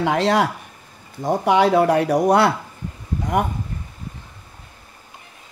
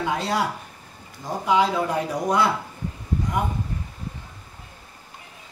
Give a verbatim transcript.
này ha, lỗ tai đồ đầy đủ ha. Đó.